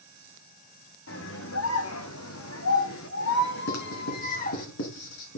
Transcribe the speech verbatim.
(no speech)